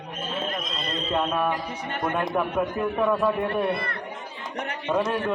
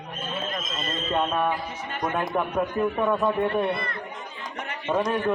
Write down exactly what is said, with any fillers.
आणि त्यांना पुन्हा एकदा प्रत्युत्तराचा देते रमेश